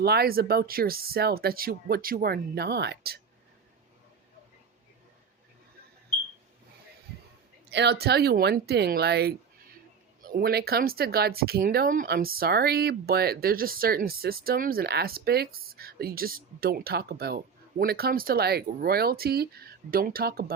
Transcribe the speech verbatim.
lies about yourself, that you what you are not. And I'll tell you one thing, like, when it comes to God's kingdom, I'm sorry, but there's just certain systems and aspects that you just don't talk about. When it comes to like royalty, don't talk about